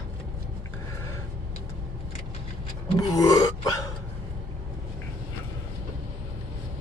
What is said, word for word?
(no speech)